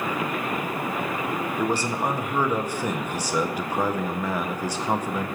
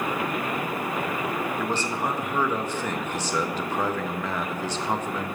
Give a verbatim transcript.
It was an unheard-of thing, he said, depriving a man of his confidential